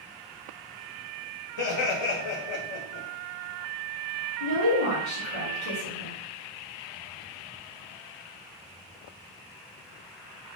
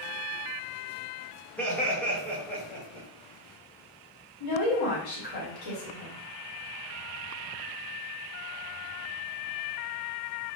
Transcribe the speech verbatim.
No, you aren't, she cried, kissing him.